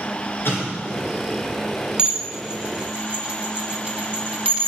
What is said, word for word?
(no speech)